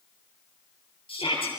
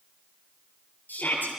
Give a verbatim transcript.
Shut